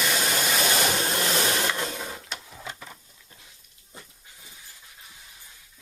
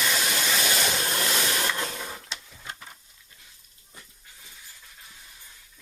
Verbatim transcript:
(no speech)